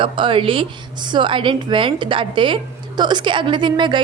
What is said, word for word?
up early, so I didn't went that day. तो उसके अगले दिन मैं गई